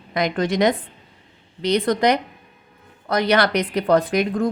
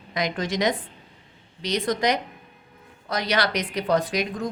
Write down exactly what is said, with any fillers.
nitrogenous base होता है और यहाँ पे इसके फॉस्फेट ग्रुप